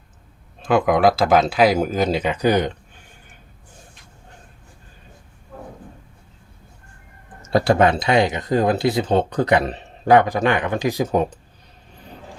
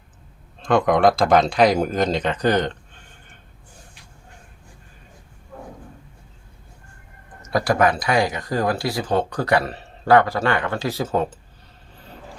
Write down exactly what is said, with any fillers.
เท่ากับรัฐบาลไทยมืออื่นนี่ก็คือรัฐบาลไทยก็คือวันที่สิบหกคือกันลาวพัฒนากับวันที่สิบหก